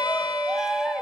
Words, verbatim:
(no speech)